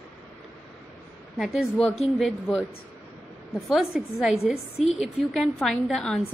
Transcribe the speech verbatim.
that is working with words. The first exercise is see if you can find the answer